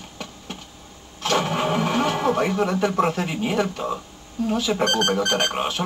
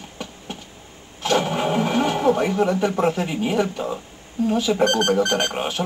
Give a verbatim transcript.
No probáis durante el procedimiento. No se preocupe, doctora Cross.